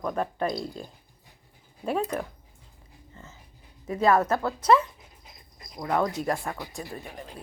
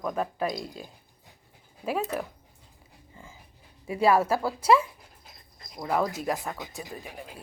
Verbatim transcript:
পদারটা এই যে দেখেছো? হ্যাঁ, দিদি আলতা পরছে, ওরাও জিজ্ঞাসা করছে দুজনে মিলে।